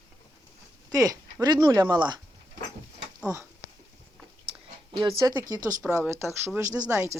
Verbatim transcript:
Ти, вреднуля мала. О. І оце такі-то справи. Так що ви ж не знаєте,